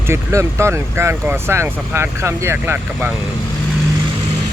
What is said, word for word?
จุดเริ่มต้นการก่อสร้างสะพานข้ามแยกลาดกระบัง